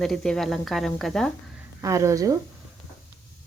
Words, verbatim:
దరిదేవి అలంకారం కదా ఆ రోజు.